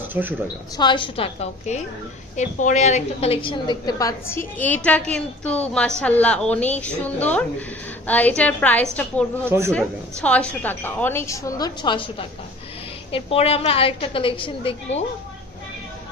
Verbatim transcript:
ছয়শো টাকা ছয়শো টাকা ওকে। এরপরে আরেকটা কালেকশন দেখতে পাচ্ছি, এটা কিন্তু মাশাআল্লাহ অনেক সুন্দর। এটার প্রাইসটা পড়বে হচ্ছে ছয়শো টাকা, অনেক সুন্দর, ছয়শো টাকা। এরপরে আমরা আরেকটা কালেকশন দেখবো,